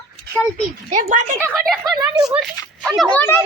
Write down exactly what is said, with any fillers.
चलती देख बाटे का देखो ना देखो